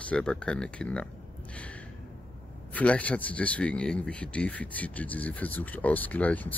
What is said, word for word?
selber keine Kinder. Vielleicht hat sie deswegen irgendwelche Defizite, die sie versucht ausgleichen